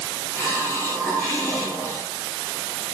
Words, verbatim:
(no speech)